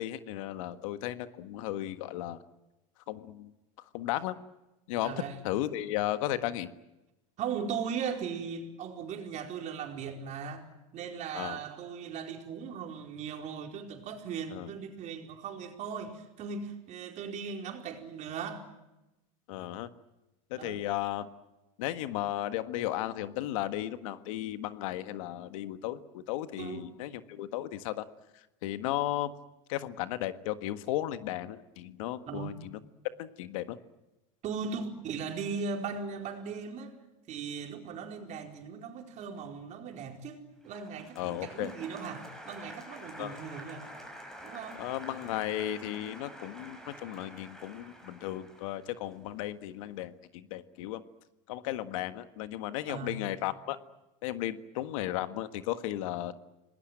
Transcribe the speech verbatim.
Ý này là, là tôi thấy nó cũng hơi gọi là không không đáng lắm, nhưng mà ông À thích đấy. thử thì ờ, có thể trải nghiệm. Không, tôi á, thì ông cũng biết là nhà tôi là làm biển mà, nên Ờ, là tôi là đi thúng rồi nhiều rồi, tôi tự có thuyền ờ, tôi đi thuyền, còn không thì thôi, tôi ờ, tôi đi ngắm cảnh cũng được. ờ ha. Thế thì Đó. ờ, nếu như mà đi ông đi Hội An thì ông tính là đi lúc nào, đi ban ngày hay là đi buổi tối? Buổi tối thì nếu như ông đi buổi tối thì sao ta, thì nó cái phong cảnh nó đẹp cho kiểu phố lên đèn á, nhìn nó Ờ, nhìn nó ít á, nhìn đẹp lắm. tôi tôi nghĩ là đi ban ban đêm á, thì lúc mà nó lên đèn thì nó mới thơ mộng, nó mới đẹp chứ. Ban ngày chắc Ờ, chẳng ok. có gì đâu hả, ban ngày chắc nó cũng Ờ, bình thường à, đúng không? ờ, ban ngày thì nó cũng nói chung là nhìn cũng bình thường, ờ, chứ còn ban đêm thì lên đèn thì nhìn đẹp kiểu um, có một cái lồng đèn á, là nhưng mà nếu như ông đi À, ngày rằm á, nếu ông đi trúng ngày rằm á thì có khi là